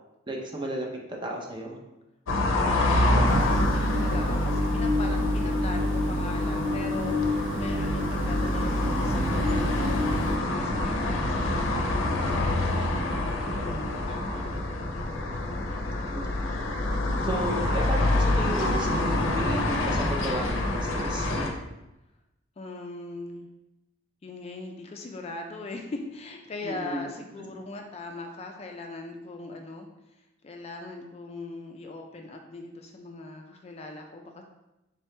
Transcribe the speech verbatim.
Like sa malalapit na tao sa'yo? Hindi talaga kasi pinapa pinaplano ko pa nga lang pero meron din pagdadala sa isang So, eh, paano mo sa tingin mo mas pinipiliin ka sa paggawa ng business? Um, yun nga yung hindi ko sigurado eh. Kaya Mm. siguro nga tama ka, kailangan kong ano, kailangan kong i-open up din ito sa mga kakilala ko baka